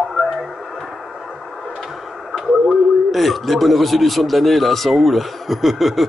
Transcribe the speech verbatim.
Eh, les bonnes résolutions de l'année, là, sont où, là?